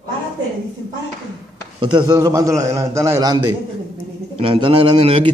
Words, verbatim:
Párate, le dicen, párate. Ustedes están tomando en la, en la ventana grande. En la ventana grande no hay aquí.